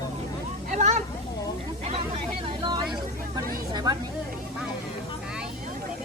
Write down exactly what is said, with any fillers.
ไอ้บ้านไอ้บ้านถ่ายให้หน่อยรอพอดีใส่บ้านนี้